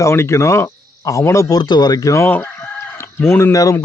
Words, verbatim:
கவனிக்கணும். அவனை பொறுத்த வரைக்கும் மூணு நேரம்